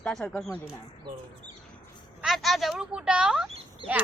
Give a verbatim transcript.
તા સર્કસ માં જઈને બરોબર આ આ જવડું ફૂટા